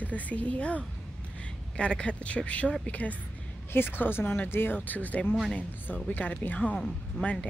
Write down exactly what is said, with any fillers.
the C E O. Gotta cut the trip short because he's closing on a deal Tuesday morning, so we gotta be home Monday.